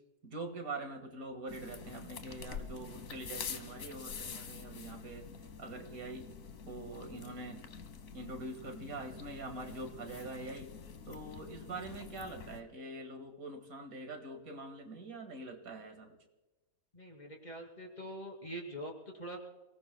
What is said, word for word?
Job के बारे में कुछ लोग वरीड रहते हैं अपने के यार जॉब चली जाएगी हमारी, और कहीं ना कहीं अब यहाँ पे अगर ए आई को इन्होंने इंट्रोड्यूस कर दिया इसमें या हमारी जॉब खा जाएगा ए आई, तो इस बारे में क्या लगता है कि लोगों को नुकसान देगा जॉब के मामले में या नहीं लगता है ऐसा कुछ? नहीं, मेरे ख्याल से तो ये जॉब तो थोड़ा